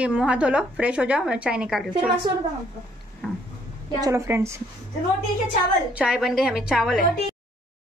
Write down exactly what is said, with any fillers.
मुँह धो लो, फ्रेश हो जाओ, मैं चाय निकाल रही हूँ। हाँ चलो फ्रेंड्स, रोटी के चावल, चाय बन गई, हमें चावल है।